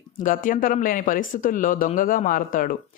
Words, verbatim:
గత్యంతరం లేని పరిస్థితుల్లో దొంగగా మారతాడు.